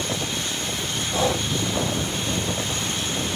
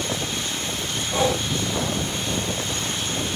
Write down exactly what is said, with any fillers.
(no speech)